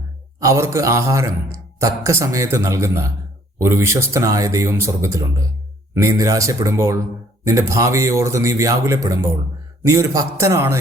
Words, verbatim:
അവർക്ക് ആഹാരം തക്ക സമയത്ത് നൽകുന്ന ഒരു വിശ്വസ്തനായ ദൈവം സ്വർഗത്തിലുണ്ട്. നീ നിരാശപ്പെടുമ്പോൾ, നിന്റെ ഭാവിയെ ഓർത്ത് നീ വ്യാകുലപ്പെടുമ്പോൾ, നീ ഒരു ഭക്തനാണ്